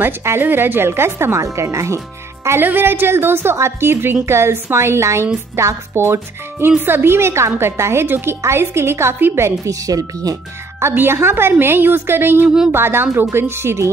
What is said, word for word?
चम्मच aloe vera gel का इस्तेमाल करना है। एलोवेरा जेल दोस्तों आपकी wrinkles, fine lines, dark spots इन सभी में काम करता है, जो कि आईज के लिए काफी बेनिफिशियल भी है। अब यहाँ पर मैं यूज कर रही हूँ बादाम रोगन शिरीन।